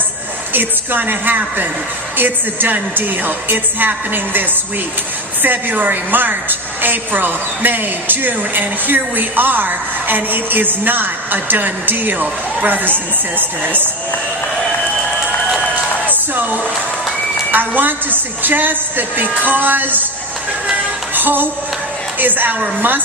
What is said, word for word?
It's going to happen. It's a done deal. It's happening this week. February, March, April, May, June, and here we are, and it is not a done deal, brothers and sisters. So I want to suggest that because hope is our must